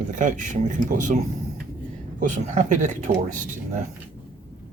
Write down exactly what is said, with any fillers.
the coach, and we can put some put some happy little tourists in there.